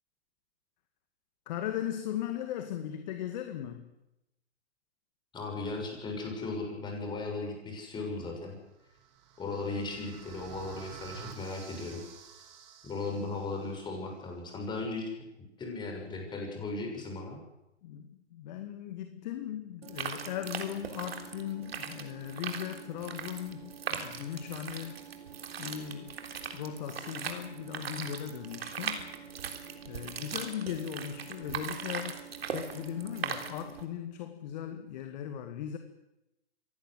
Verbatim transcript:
Karadeniz turuna ne dersin? Birlikte gezelim mi? Abi gerçekten çok iyi olur. Ben de bayağıdır gitmek istiyordum zaten. Oraları, yeşillikleri, ovaları vesaire çok merak ediyorum. Buraların da havalarını bir solmak lazım. Sen daha önce hiç gittin mi yani? Bir rehberlik yapabilecek misin bana? Ben gittim. Ee, Erzurum, Artvin, e, Rize, Trabzon, Gümüşhane bir rotasıyla bir daha Bingöl'e dönmüştüm. Ee, güzel bir gezi olmuştu. Özellikle pek bilinmez de Artvin'in çok güzel yerleri var. Rize